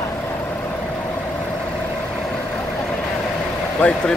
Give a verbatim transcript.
Flight three